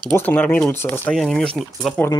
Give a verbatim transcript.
ГОСТом нормируется расстояние между запорными